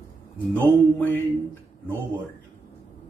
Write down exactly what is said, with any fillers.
No mind, no world.